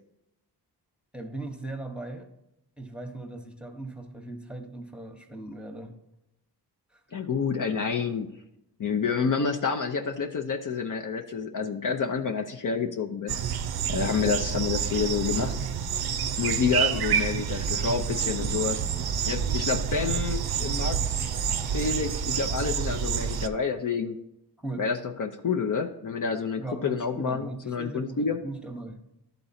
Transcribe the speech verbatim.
Äh, bin ich sehr dabei. Ich weiß nur, dass ich da unfassbar viel Zeit drin verschwenden werde. Ja gut, äh, nein. Nee, wir- Wenn man es damals, ich habe das letztes, letztes, Sem- letztes, also ganz am Anfang, als ich hergezogen bin, äh, haben wir das, haben wir das hier so gemacht. Bundesliga, so mäßig, das geschaut, bisschen und sowas. Jetzt, ich glaube, Ben, Max, Felix, ich glaube, alle sind da so mäßig dabei, deswegen wäre Cool. das doch ganz cool, oder? Wenn wir da so eine Ja, Gruppe hört dann sich gut an. aufmachen Hört zur sich neuen sehr, sehr gut an. Bundesliga. Bin ich dabei.